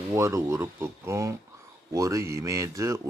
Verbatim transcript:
ஒவ்வொரு உறுப்புக்கும் ஒரு இமேஜ்